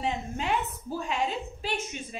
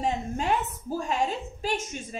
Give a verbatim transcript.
Məs bu hərf beş yüz